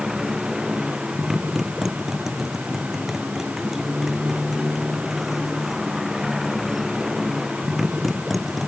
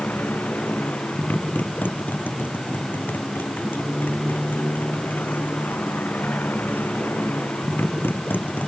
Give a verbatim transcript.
(no speech)